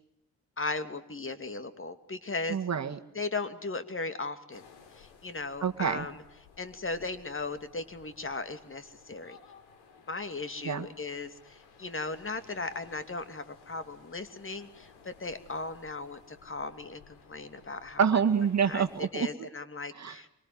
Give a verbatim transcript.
I will be available because Right. they don't do it very often, you know, Okay. um, and so they know that they can reach out if necessary. My issue Yeah. is, you know, not that I and I don't have a problem listening, but they all now want to call me and complain about how Oh, no. unorganized it is, and I'm like,